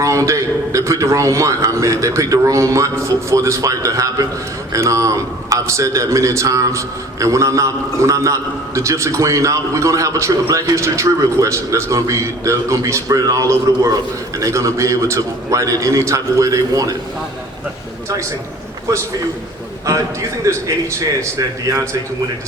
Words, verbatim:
Wrong date. They picked the wrong month. I mean, they picked the wrong month for, for this fight to happen, and um, I've said that many times. And when I knock, when I knock the Gypsy Queen out, we're gonna have a, tri a Black History trivia question. That's gonna be that's gonna be spread all over the world, and they're gonna be able to write it any type of way they want it. Tyson, question for you: uh, do you think there's any chance that Deontay can win a